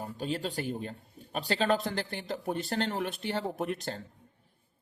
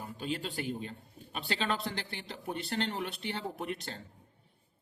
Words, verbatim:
तो ये तो सही हो गया। अब सेकंड ऑप्शन देखते हैं, तो position and velocity have opposite sign.